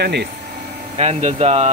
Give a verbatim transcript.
tennis, and the